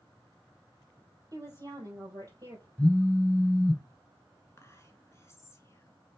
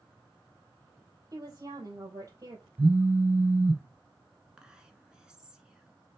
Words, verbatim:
He was yawning over it fearfully. I miss you.